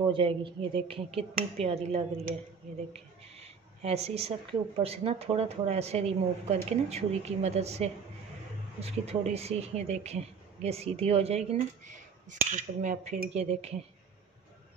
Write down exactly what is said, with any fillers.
हो जाएगी। ये देखें कितनी प्यारी लग रही है। ये देखें ऐसे ही सबके ऊपर से ना थोड़ा थोड़ा ऐसे रिमूव करके ना छुरी की मदद से उसकी थोड़ी सी, ये देखें ये सीधी हो जाएगी ना। इसके ऊपर मैं अब फिर ये देखें